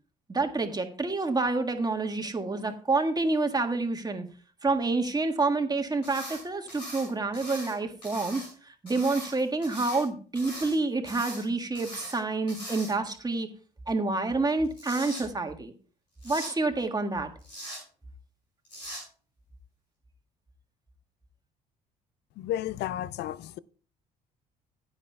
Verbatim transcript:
The trajectory of biotechnology shows a continuous evolution from ancient fermentation practices to programmable life forms, demonstrating how deeply it has reshaped science, industry, environment, and society. What's your take on that? Well, that's absolutely